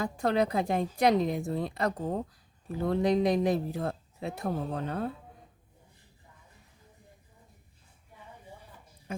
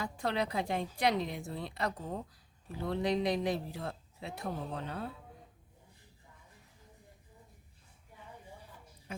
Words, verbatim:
ထုတ်တဲ့ခါကျရင်ကြက်နေတယ်ဆိုရင်အက်ကိုဒီလိုလိမ့်လိမ့်လိမ့်ပြီးတော့ဆွဲထုတ်မှာပေါ့နော်